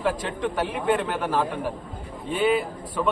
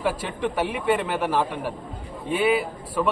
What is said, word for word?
ఒక చెట్టు తల్లి పేరు మీద నాటండి. ఏ శుభ